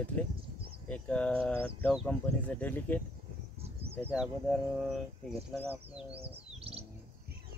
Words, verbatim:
घेतले एक डव कंपनीचं डेलिकेट, त्याच्या अगोदर ते घेतलं का आपलं